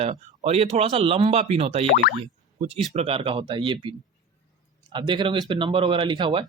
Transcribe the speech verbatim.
है और ये थोड़ा सा लंबा पिन होता है। ये देखिए कुछ इस प्रकार का होता है ये पिन, आप देख रहे होंगे इस पर नंबर वगैरह लिखा हुआ है।